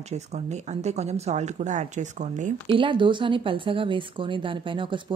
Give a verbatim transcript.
చేసుకోండి. అంతే కొంచెం సాల్ట్ కూడా యాడ్ చేసుకోండి. ఇలా దోసని పల్సగా వేసుకొని దానిపైన ఒక స్పూన్